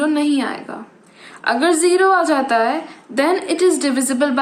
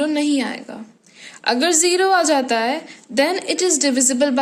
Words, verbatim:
नहीं आएगा। अगर जीरो आ जाता है देन इट इज डिविजिबल